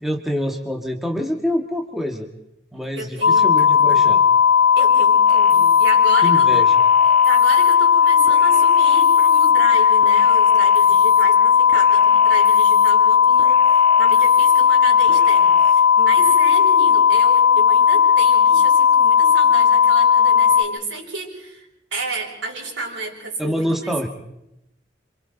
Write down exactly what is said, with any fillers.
Eu tenho as fotos aí. Talvez eu tenha alguma coisa, mas Eu tenho dificilmente eu vou achar. Eu tenho tudo. E Que agora que eu tô, inveja. agora que eu tô começando a subir pro Drive, né? Os drives digitais pra ficar tanto no Drive digital quanto no, na mídia física no H D externo. Mas é, menino, eu, eu ainda tenho, bicho, eu sinto muita saudade daquela época do M S N. Eu sei que é, a gente tá numa época É assim uma muito nostalgia. mais